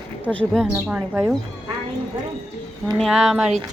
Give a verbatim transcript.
પછી ભેંસને પાણી પાયું અને આ અમારી